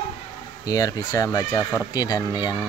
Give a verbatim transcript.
biar bisa baca four key dan yang